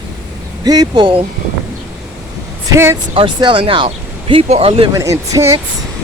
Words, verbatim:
people, tents are selling out. People are living in tents.